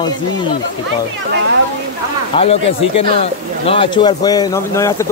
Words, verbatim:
Sí, sí, a lo que sí que no, no, Achugar fue, no, no llevaste